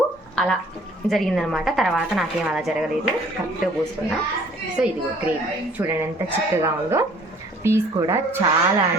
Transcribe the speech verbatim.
అలా జరిగిందనమాట. తర్వాత నాకేం అలా జరగలేదు, కరెక్ట్గా పోసుకున్నా. సో ఇది క్రీమ్ చూడండి ఎంత చిక్కగా ఉందో, పీస్ కూడా చాలా